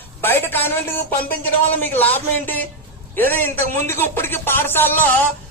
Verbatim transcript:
బయట కాన్వెంట్ పంపించడం వల్ల మీకు లాభం ఏంటి? ఏదో ఇంతకు ముందుకు ఇప్పటికి పాఠశాలలో